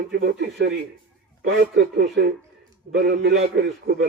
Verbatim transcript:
बहुत ही सारी पांच तत्वों से बना मिलाकर इसको बना